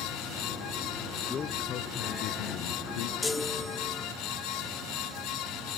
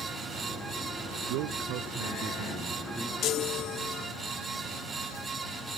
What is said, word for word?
Your cup has become